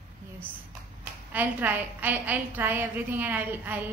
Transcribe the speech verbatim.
Yes, I'll try. I I'll try everything, and I'll I'll